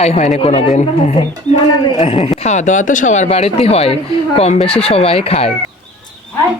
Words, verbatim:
হয় না কোনোদিন। খাওয়া দাওয়া তো সবার বাড়িতে হয়, কম বেশি সবাই খায়।